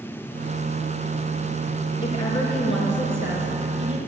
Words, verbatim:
If ever he wants it so, he